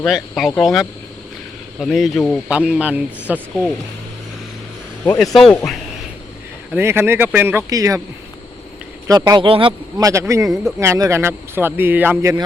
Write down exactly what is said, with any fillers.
แวะเป่ากรองครับตอนนี้อยู่ปั๊มมันซัสโก้โอเอสโซอันนี้คันนี้ก็เป็นร็อกกี้ครับจอดเป่ากรองครับมาจากวิ่งงานด้วยกันครับสวัสดียามเย็นครับ